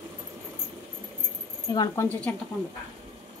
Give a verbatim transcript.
ఇదిగోండి కొంచెం చింతపండు,